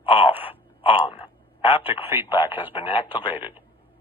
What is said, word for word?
Off. On. Haptic feedback has been activated.